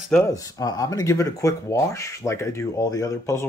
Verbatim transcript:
does. Uh, I'm going to give it a quick wash like I do all the other puzzle